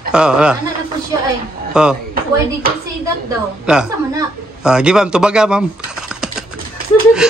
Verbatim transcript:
Oh, ah. Ano na po siya ay? Oh. Why did you say that daw? Ah. Sama na. Ah, give ma'am, tubaga ma'am.